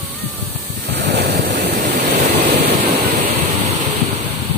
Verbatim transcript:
(no speech)